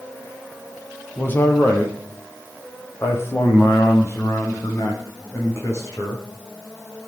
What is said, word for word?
Was I right? I flung my arms around her neck and kissed her.